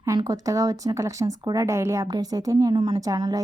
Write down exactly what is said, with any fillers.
and కొత్తగా వచ్చిన collections కూడా డైలీ అప్డేట్స్ అయితే నేను మన ఛానల్లో